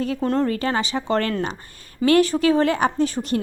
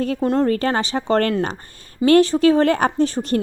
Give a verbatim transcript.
থেকে কোনো রিটার্ন আশা করেন না। মেয়ে সুখী হলে আপনি সুখী না।